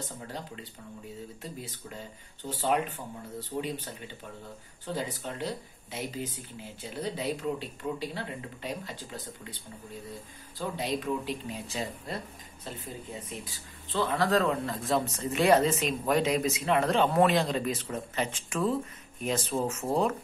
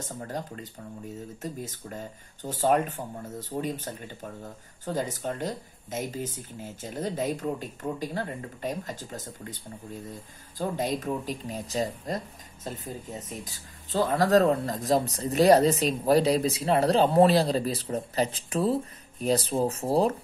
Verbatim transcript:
மட்டும் தான் ப்ரொடியூஸ் பண்ண முடியுது வித் பேஸ் கூட. ஸோ சால்ட் ஃபார்ம் பண்ணுது, சோடியம் சல்ஃபேட் பாடுது. So that is called dibasic nature அல்லது டைப்ரோட்டிக். ப்ரோட்டிக்னா ரெண்டு டைம் ஹச் பிளஸ் ப்ரொடியூஸ் பண்ணக்கூடியது. So diprotic nature sulphuric acids. So another one exams இதுலேயே அதே சேம் ஒய் டைபேசிக்னா அனதர் அம்மோனியாங்கிற பேஸ் கூட H two S ஓ four